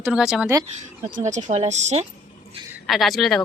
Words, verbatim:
নতুন গাছ আমাদের নতুন গাছে ফল আসছে আর গাছগুলো দেখো